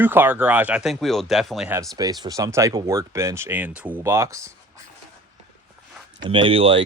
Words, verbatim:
Two-car garage, I think we will definitely have space for some type of workbench and toolbox. And maybe like